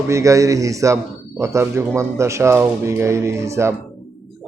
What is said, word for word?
বিগাইরি হিসাব ওয়া তারযুকু মান তাশাউ বিগাইরি হিসাব।